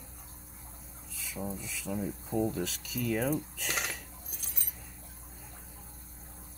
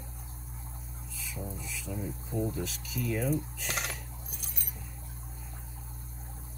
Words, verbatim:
So just let me pull this key out.